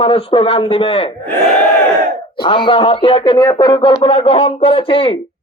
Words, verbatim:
মানুষ স্লোগান দিবে। আমরা হাতিয়াকে নিয়ে পরিকল্পনা গ্রহণ করেছি।